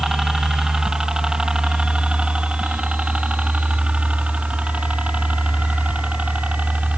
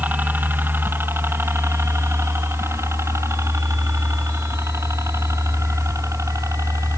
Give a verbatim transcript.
(no speech)